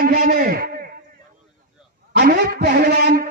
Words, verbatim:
अनेक पहलवान